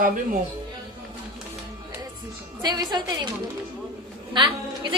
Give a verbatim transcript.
Sabi mo. Sa'yo, isulti mo. Ha?